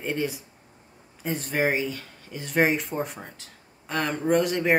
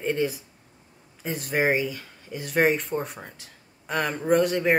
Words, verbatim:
it is is very is very forefront. Um, Rosie Berry.